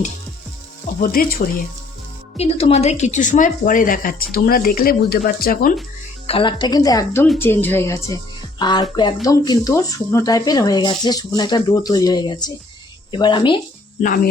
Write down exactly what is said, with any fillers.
ওপর দিয়ে ছড়িয়ে। কিন্তু তোমাদের কিছু সময় পরে দেখাচ্ছি, তোমরা দেখলে বুঝতে পারছো এখন কালারটা কিন্তু একদম চেঞ্জ হয়ে গেছে আর একদম কিন্তু শুকনো টাইপের হয়ে গেছে, শুকনো একটা ডো তৈরি হয়ে গেছে। এবার আমি নামিয়ে